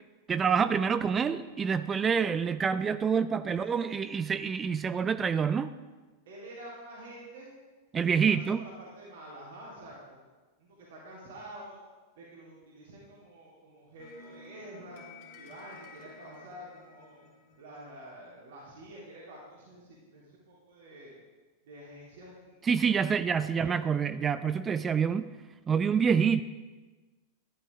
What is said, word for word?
que trabaja primero con él y después le, le cambia todo el papelón y, y se, y, y se vuelve traidor, ¿no? Él era un agente El viejito. buscando la parte mala, ajá, exacto. Uno que está cansado de que lo utilicen como, como objeto de guerra y vaina, quiere acabar como la, la C I A, quiere acabar con ese, ese poco de, de agencias Sí, sí, ya sé, ya, sí, ya me acordé. Ya, por eso te decía, había un, había un viejito.